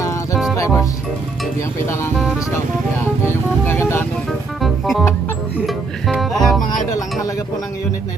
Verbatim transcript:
Uh, subscribers, bibigyan kita ng discount. Yan, yan yung kagandahan doon. Ayan mga idol, ang halaga po ng unit na